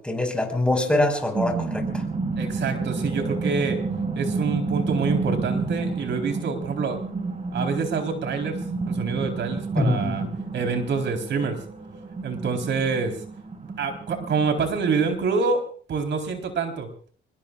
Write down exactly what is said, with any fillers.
tienes la atmósfera sonora correcta. Exacto, sí, yo creo que es un punto muy importante y lo he visto, por ejemplo, a veces hago trailers, el sonido de trailers para uh-huh. eventos de streamers. Entonces, a, como me pasan el video en crudo, pues no siento tanto.